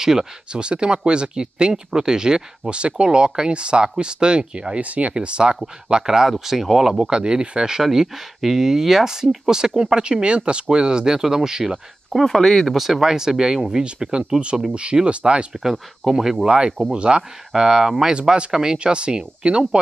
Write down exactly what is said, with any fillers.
mochila. Se você tem uma coisa que tem que proteger, você coloca em saco estanque. Aí sim, aquele saco lacrado, que você enrola a boca dele e fecha ali. E é assim que você compartimenta as coisas dentro da mochila. Como eu falei, você vai receber aí um vídeo explicando tudo sobre mochilas, tá? Explicando como regular e como usar. Uh, mas basicamente é assim, o que não pode